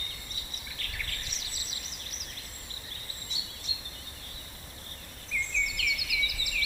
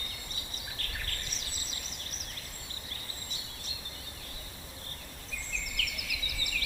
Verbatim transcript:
(no speech)